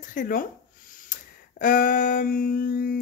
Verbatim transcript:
très long. Euh,